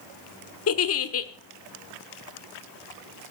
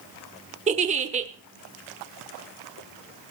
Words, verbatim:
Hehehe